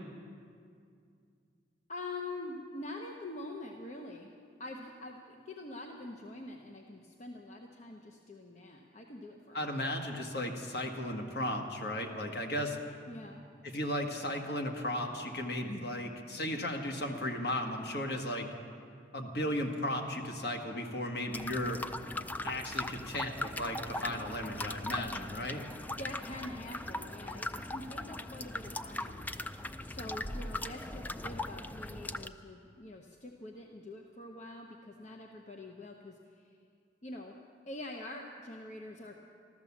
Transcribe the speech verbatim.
Um, not at the moment, really. I've, I get a lot of enjoyment and I can spend a lot of time just doing that. I can do it for I'd imagine just like cycling the prompts, right? Like I guess Yeah. if you like cycling the prompts, you can maybe like say you're trying to do something for your mom. I'm sure there's like a billion prompts you could cycle before maybe you're actually content with like the final image, I imagine, right? That can happen, yeah. It can take up quite a bit of time. So, you know, that's what's good about being able to, you know, stick with it and do it for a while because not everybody will because, you know, A I art generators are